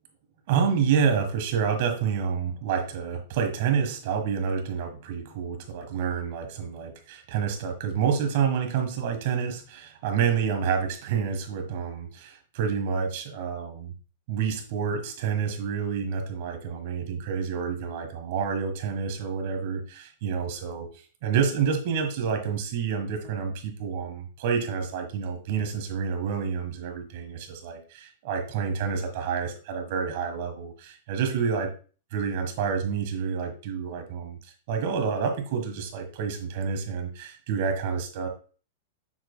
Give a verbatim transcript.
Um, yeah, for sure. I'll definitely um like to play tennis. That'll be another thing that would be pretty cool to like learn like some like tennis stuff. Because most of the time when it comes to like tennis, I mainly um have experience with um pretty much um Wii Sports tennis, really nothing like um anything crazy or even like a Mario tennis or whatever, you know. So and just and just being able to like um see um different um people um play tennis, like you know Venus and Serena Williams and everything. It's just like like playing tennis at the highest at a very high level. And it just really like really inspires me to really like do like um like oh that'd be cool to just like play some tennis and do that kind of stuff.